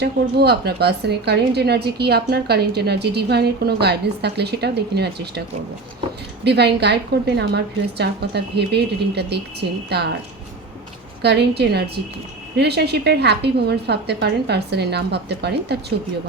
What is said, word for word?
চেষ্টা করব আপনার পার্সনের কারেন্ট এনার্জি কি, আপনার কারেন্ট এনার্জি, ডিভাইনের কোনো গাইডেন্স থাকলে সেটাও দেখে নেওয়ার চেষ্টা করব। ডিভাইন গাইড করবেন আমার ভিউয়ার্স যার কথা ভেবে রিডিংটা দেখছেন তার কারেন্ট এনার্জি কি। রিলেশনশিপের হ্যাপি মোমেন্টস ভাবতে পারেন, পার্সনের নাম ভাবতে পারেন, তার ছবিও